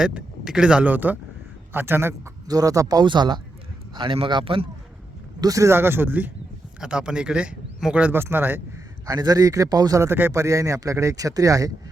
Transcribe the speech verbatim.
तिकडे झालं होतं. अचानक जोराचा पाऊस आला आणि मग आपण दुसरी जागा शोधली. आता आपण इकडे मोकळ्यात बसणार आहे आणि जरी इकडे पाऊस आला तर काही पर्याय नाही, आपल्याकडे एक छत्री आहे.